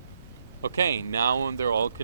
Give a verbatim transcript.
Okay, now they're all connected.